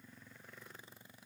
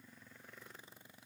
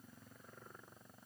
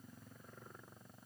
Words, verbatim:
(no speech)